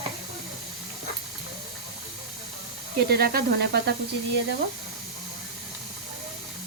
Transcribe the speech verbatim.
কেটে রাখা ধনেপাতা কুচি দিয়ে দেব।